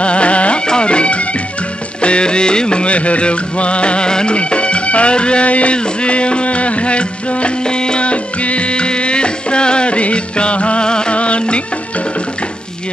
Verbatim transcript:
और तेरी मेहरबानी अरे इसी में है दुनिया की सारी कहानी।